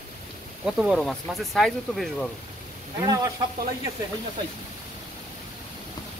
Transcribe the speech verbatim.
কত বড় মাছ, মাছের সাইজও তো বেশ বড়। সব তলাই গেছে,